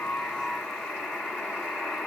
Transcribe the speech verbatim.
(no speech)